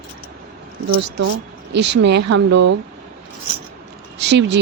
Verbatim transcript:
दोस्तों इसमें हम लोग शिव जी